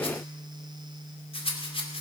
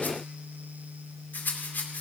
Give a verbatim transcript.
(no speech)